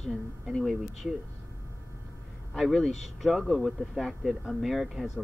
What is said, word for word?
any way we choose. I really struggle with the fact that America has a